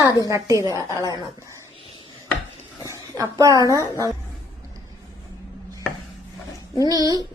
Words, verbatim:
ആദ്യം കട്ട് ചെയ്ത് കളയണം. അപ്പോഴാണ് ഇനി